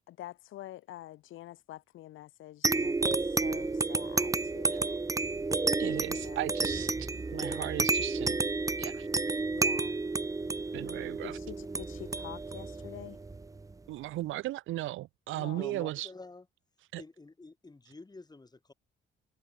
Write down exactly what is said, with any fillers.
That's what uh, Janice left me a message. And it's so sad. It is. I just, my heart is just in, yeah. yeah. Been very rough. Did she, did she talk yesterday? Who, Margala? No. Uh, no, Mia was. In, in, in Judaism is a